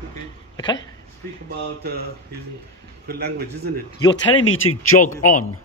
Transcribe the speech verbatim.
Okay. Okay. Speak about uh, his good language, isn't it? You're telling me to jog on.